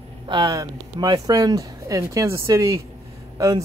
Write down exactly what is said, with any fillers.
Um, my friend in Kansas City owns